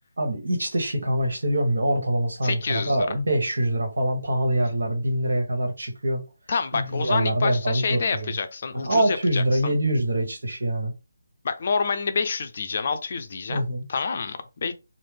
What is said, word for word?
Abi içti şık ama işte diyorum ya ortalaması sekiz yüz Ankara'da lira. beş yüz lira falan, pahalı yerler bin liraya kadar çıkıyor. Tamam bak, o Ucuz zaman ilk yerlerde en başta fazla şeyde dört yüz lira. yapacaksın. Ucuz altı yüz lira yapacaksın. yedi yüz lira iç dışı yani. Bak normalini beş yüz diyeceksin, altı yüz Hı diyeceksin. hı. Tamam mı? Ve